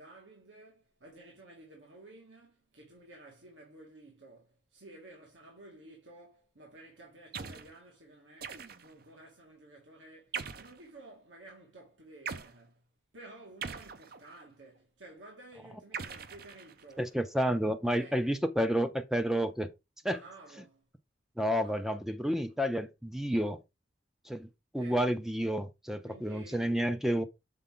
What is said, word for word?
David, addirittura di De Bruyne, che tu mi dirai sì, ma è bollito. Sì, è vero, sarà bollito, ma per il campionato italiano secondo me non può essere un giocatore, non dico magari un top player, però uno importante. Cioè, guarda negli ultimi tempi. Stai scherzando? Ma hai, hai visto Pedro? È Pedro che... No, ma no, De Bruyne in Italia, Dio, cioè, uguale Dio, cioè proprio non ce n'è neanche un...